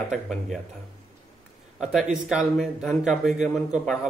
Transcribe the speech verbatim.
घातक बन गया था। अतः इस काल में धन का बहिर्गमन को बढ़ावा